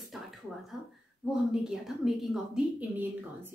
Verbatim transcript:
Start हुआ था वो हमने किया था making of the Indian constitution.